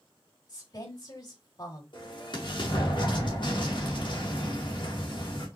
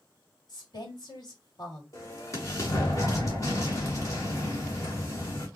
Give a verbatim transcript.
Spencer's Fog.